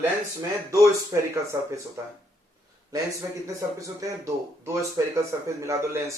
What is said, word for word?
Lens में दो spherical surface होता है। लेंस में कितने सरफेस होते हैं? दो। दो स्फेरिकल सरफेस मिला दो लेंस